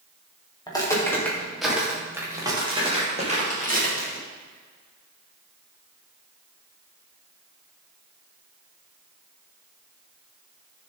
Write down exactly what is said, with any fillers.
(no speech)